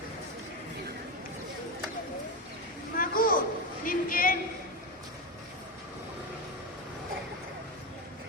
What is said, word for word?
ಮಗು ನಿಮ್ಗೆ